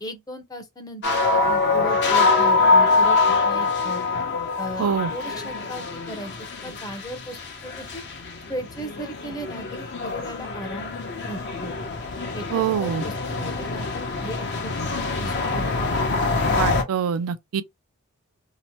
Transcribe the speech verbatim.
एक दोन तासानंतर बघा थोडं पोट धुवायचं, थोडं उठायचं, अ, हो. थोडी शतपावली करायची किंवा जागेवर बसून थोडेसे स्ट्रेचेस जरी केले ना, तरी शरीराला आराम भेटतो. एका जागेवर हो. बसून राहिलं ना, तर हे अक्षरशः बेस्ट वाटतं. वाटतं. नक्की.